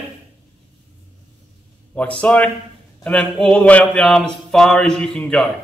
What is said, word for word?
like so, and then all the way up the arm as far as you can go.